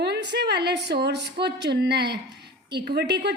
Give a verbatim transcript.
कौन से वाले सोर्स को चुनना है, इक्विटी को